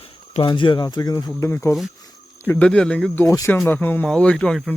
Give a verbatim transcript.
Plan ചെയ്യാൻ. രാത്രിക്ക് food മിക്കവാറും ഇഡലി അല്ലെങ്കിൽ ദോശയാണ് ഉണ്ടാക്കണമെന്ന് മാവ് വൈകിട്ട് വാങ്ങിയിട്ടുണ്ട്.